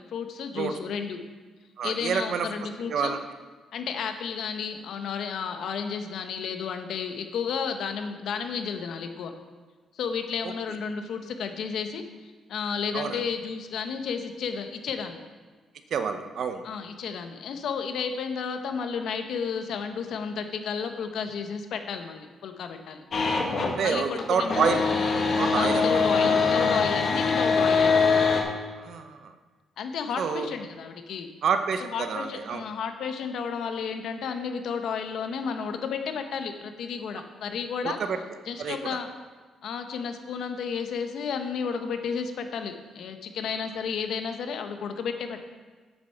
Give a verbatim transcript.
Fruits, juice fruits. రెండు. ఆ! ఏ ఏదైనా రకమైన ఒక రెండు ఫ్రూట్స్ ఫ్రూట్స్ తినేవాళ్ళు? అంటే యాపిల్ గాని, ఆహ్, నారె ఆహ్, ఆరెంజెస్ గాని, లేదు అంటే ఎక్కువగా దానిమ్ దానిమ్మ గింజలు తినాలి ఎక్కువ. సో, వీటిలో ఏమన్నా ఓకే. రెండు రెండు ఫ్రూట్స్ కట్ చేసేసి ఆహ్, లేదంటే అవునండి. జ్యూస్ గాని చేసి ఇచ్చేదా ఇచ్చేదాన్ని. ఇచ్చేవాళ్ళు. అవును. ఆ! ఇచ్చేదాన్ని. సో, ఇదయిపోయిన తర్వాత మళ్ళీ నైట్ సెవెన్ సెవెన్ థర్టీ కల్లా పుల్కా చేసేసి పెట్టాలి మళ్ళీ. పుల్కా పెట్టాలి. అంటే మళ్ళీ పడుకునే వితౌట్ ముందు ఆయిల్. వితౌట్ ఆ! Oil. Without oil, without oil అన్నీ వితౌట్ ఆయిలే. ఆ! అంతే సో, హార్ట్ పేషెంట్ గదా! ఆవిడకి. హార్ట్ సో, పేషెంట్ హార్ట్ కదా అండి. పేషెంట్ ఆ! అవును. హార్ట్ పేషెంట్ అవ్వడం వల్ల ఏంటంటే అన్నీ వితౌట్ ఆయిల్‌లోనే మనం ఉడకబెట్టే పెట్టాలి ప్రతీదీ గూడా. కర్రీ గూడా ఉడకబెట్టి జస్ట్ కర్రీ ఒక కూడా. ఆ! చిన్న స్పూన్ అంతా ఏసేసి అన్నీ ఉడకబెట్టేసేసి పెట్టాలి. ఏ చికెన్ అయినా సరే, ఏదైనా సరే ఆవిడకి ఉడకబెట్టే పెట్టాలి.